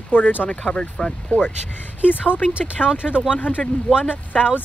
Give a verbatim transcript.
quarters on a covered front porch. He's hoping to counter the one hundred one thousand